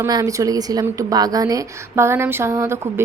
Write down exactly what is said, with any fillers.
আমি চলে গেছিলাম একটু বাগানে বাগানে আমি সাধারণত খুব